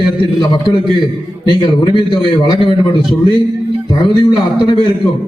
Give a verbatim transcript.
மக்களுக்கு நீங்கள் உரிமை தொகையை வழங்க வேண்டும் என்று சொல்லி தகுதியுள்ள அத்தனை பேருக்கும்